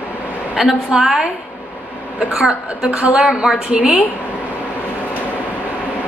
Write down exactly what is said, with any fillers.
and apply the, car the color Martini